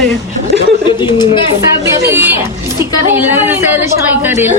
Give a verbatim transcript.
Sabi ni si Karil, nagsasabi siya kay Karil.